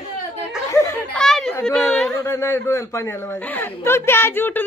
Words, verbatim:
डोळ्याला पाणी आलं माझ्या.